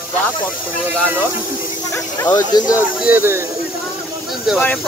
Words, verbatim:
Bapak penggalo. Oh, jendela kiri. Jendela.